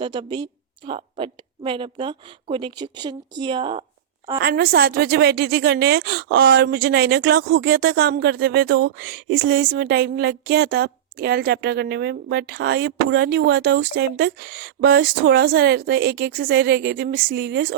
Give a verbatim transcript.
था तब भी, हाँ बट मैंने अपना कनेक्शन किया। एंड मैं सात बजे बैठी थी करने और मुझे नाइन ओ क्लॉक हो गया था काम करते हुए, तो इसलिए इसमें टाइम लग गया था यार चैप्टर करने में। बट हाँ ये पूरा नहीं हुआ था उस टाइम तक, बस थोड़ा सा रहता है, एक एक्सरसाइज रह गई थी मिसलीनियस।